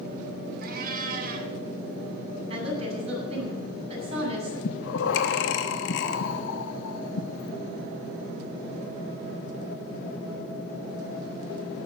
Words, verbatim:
I looked at his little finger, but Saunders...